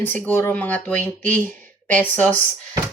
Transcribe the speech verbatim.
Siguro mga twenty pesos